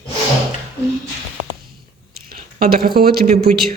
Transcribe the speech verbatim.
А да, каково тебе быть